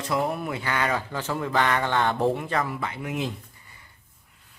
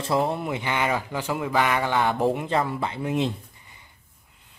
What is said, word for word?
số mười hai rồi, lô số mười ba là bốn trăm bảy mươi nghìn.